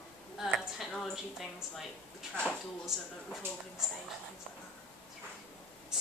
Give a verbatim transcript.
uh, technology things like the trapdoors of a revolving stage and things like that.